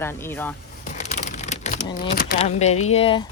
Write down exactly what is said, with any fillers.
ایران. یعنی کرنبری